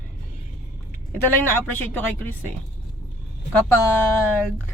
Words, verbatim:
Ito lang na-appreciate ko kay Chris eh. Kapag